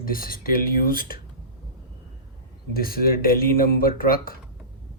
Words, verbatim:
This is still used. This is a Delhi number truck.